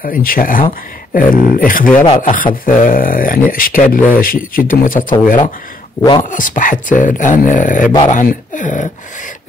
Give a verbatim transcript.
إنشائها. الإخفيرار أخذ يعني أشكال جدا متطورة، وأصبحت الآن عبارة عن